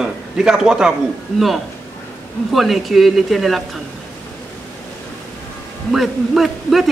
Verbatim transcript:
Il y a trop tard pour. Non. Je connais que l'Éternel attend.